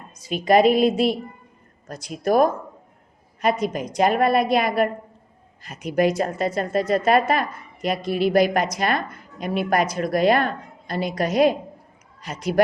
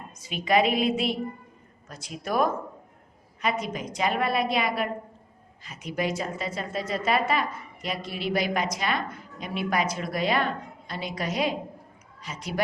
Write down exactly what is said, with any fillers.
સ્વીકારી લીધી. પછી તો હાથીભાઈ ચાલવા લાગ્યા આગળ. હાથીભાઈ ચાલતા ચાલતા જતા હતા ત્યાં કીડીબાઈ પાછા એમની પાછળ ગયા અને કહે, હાથીભાઈ